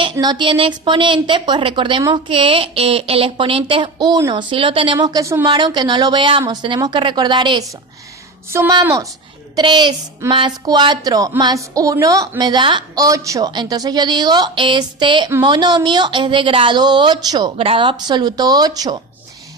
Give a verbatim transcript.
no tiene exponente, pues recordemos que eh, el exponente es uno. Sí lo tenemos que sumar aunque no lo veamos. Tenemos que recordar eso. Sumamos tres más cuatro más uno me da ocho. Entonces yo digo, este monomio es de grado ocho, grado absoluto ocho.